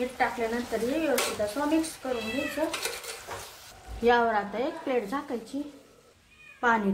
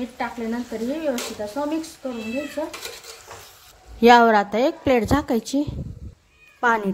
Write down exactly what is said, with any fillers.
मीठ टाकल्यानंतर हे व्यवस्थित असं मिक्स करून घ्यायचं। यावर आता एक प्लेट झाकायची, पाणी